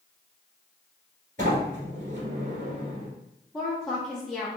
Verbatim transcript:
Four o'clock is the hour.